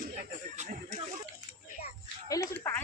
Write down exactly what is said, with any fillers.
এগুলো শুধু